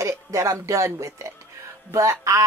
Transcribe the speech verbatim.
it, that I'm done with it. But I